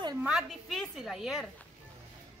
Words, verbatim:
El más difícil ayer.